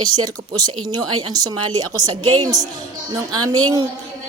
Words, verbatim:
i-share ko po sa inyo ay ang sumali ako sa games nung aming